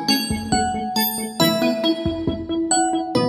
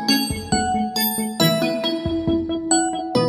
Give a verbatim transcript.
(no speech)